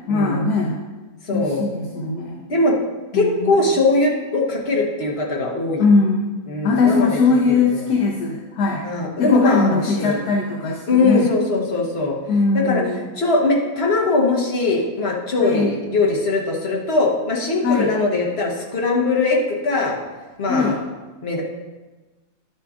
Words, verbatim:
まあね、そう。でも結構醤油をかけるっていう方が多い。うん。私も醤油好きです。はい。でもまあのせちゃったりとかしてね。うん、そうそうそうそう。だからちょめ卵をもしまあ調理料理するとすると、まあシンプルなので言ったらスクランブルエッグかまあめ